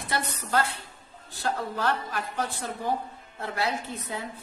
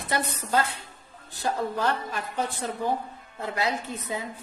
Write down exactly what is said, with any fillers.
حتى للصباح ان شاء الله، وغتبقاو تشربوا ربعه الكيسان